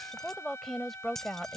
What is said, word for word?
Before the volcanoes broke out,